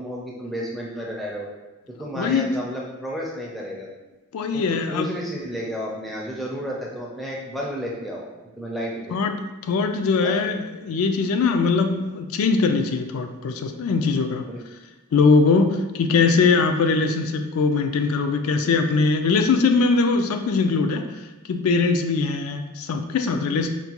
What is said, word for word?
हो कि तुम बेसमेंट में रह रहे हो, तो तुम आगे वही मतलब प्रोग्रेस नहीं करेगा। वही तुम है कुछ अब। दूसरी चीज लेके आओ अपने यहाँ, जो जरूरत है तुम अपने यहाँ एक बल्ब लेके आओ, तुम्हें लाइट दे। थॉट थॉट जो है, ये चीज़ें ना मतलब चेंज करनी चाहिए थॉट प्रोसेस ना इन चीज़ों का लोगों को, कि कैसे आप रिलेशनशिप को मेंटेन करोगे, कैसे अपने रिलेशनशिप में देखो सब कुछ इंक्लूड है कि पेरेंट्स भी हैं, सबके साथ रिलेशन